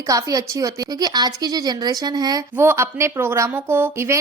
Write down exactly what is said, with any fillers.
काफी अच्छी होती है, क्योंकि आज की जो जनरेशन है वो अपने प्रोग्रामों को इवेंट